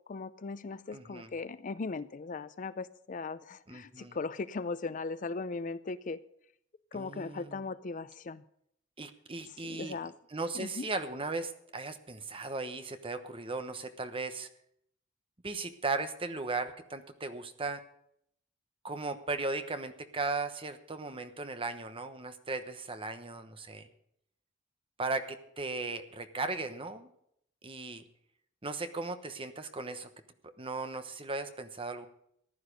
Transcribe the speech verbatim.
como tú mencionaste, es como Ujú, que en mi mente, o sea, es una cuestión ujú. psicológica, emocional, es algo en mi mente que como que me falta Mm. motivación. Y y Sí, o sea, y no sé ujú, si alguna vez hayas pensado ahí, se te haya ocurrido, no sé, tal vez visitar este lugar que tanto te gusta como periódicamente cada cierto momento en el año, ¿no? Unas tres veces al año, no sé, para que te recargues, ¿no? Y no sé cómo te sientas con eso, que te p no no sé si lo hayas pensado algo.